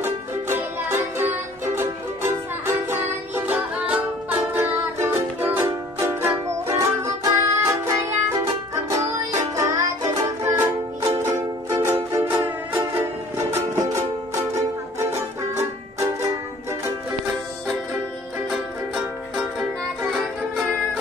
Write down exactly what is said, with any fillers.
(no speech)